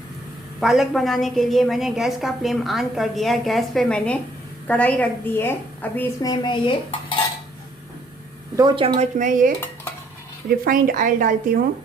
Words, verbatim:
पालक बनाने के लिए मैंने गैस का फ्लेम ऑन कर दिया है। गैस पे मैंने कढ़ाई रख दी है। अभी इसमें मैं ये दो चम्मच में ये रिफाइंड ऑयल डालती हूँ।